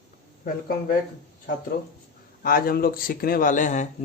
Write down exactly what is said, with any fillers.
welcome back छात्रों, आज हम लोग सीखने वाले हैं